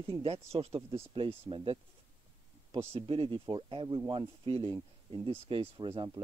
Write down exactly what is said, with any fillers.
I think that sort of displacement, that possibility for everyone feeling, in this case, for example,